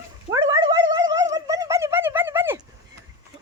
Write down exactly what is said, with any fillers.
ಓಡು ಓಡು ಓಡು ಓಡು ಓಡು ಬನ್ನಿ ಬನ್ನಿ ಬನ್ನಿ ಬನ್ನಿ ಬನ್ನಿ